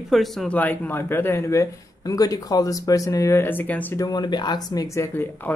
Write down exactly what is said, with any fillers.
person like my brother anyway. I'm going to call this person anyway. As you can see, don't want to be asked me exactly